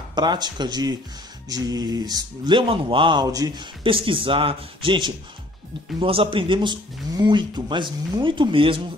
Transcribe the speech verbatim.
prática de, de ler o manual, de pesquisar. Gente, nós aprendemos muito, mas muito mesmo